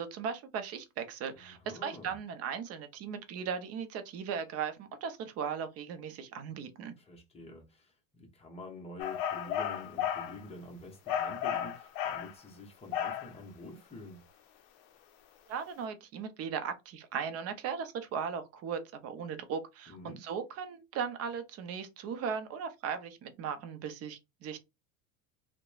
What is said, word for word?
Also zum Beispiel bei Schichtwechsel. Es reicht Ah, dann, wenn einzelne Teammitglieder die Initiative ergreifen und das Ritual auch regelmäßig anbieten. verstehe. Wie kann man neue Kolleginnen und Kollegen denn am besten einbinden, damit sie sich von Anfang an wohlfühlen? Lade neue Teammitglieder aktiv ein und erkläre das Ritual auch kurz, aber ohne Druck. Und Mhm. so können dann alle zunächst zuhören oder freiwillig mitmachen, bis sich, sich